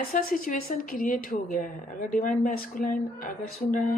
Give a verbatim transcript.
ऐसा situation create हो गया है, अगर डिवाइन मैस्कुलाइन अगर सुन रहे हैं